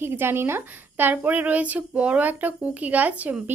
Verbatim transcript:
ঠিক জানি না। তারপরে রয়েছে বড় একটা কুকি গাছ,